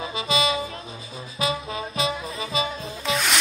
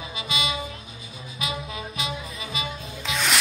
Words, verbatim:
(no speech)